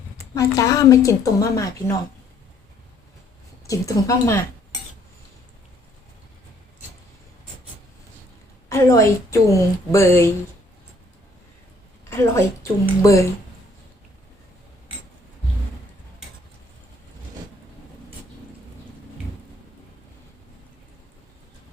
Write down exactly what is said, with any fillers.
มาจ้ามากินต้มมาม่าพี่น้องกินต้มมาม่าอร่อยจุงเบยอร่อยจุงเบย